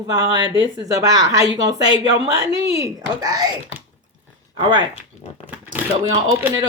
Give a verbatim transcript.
on. This is about how you gonna save your money. Okay. All right. So we're gonna open it up.